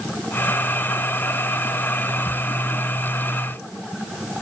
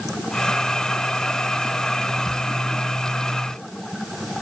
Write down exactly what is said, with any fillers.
(no speech)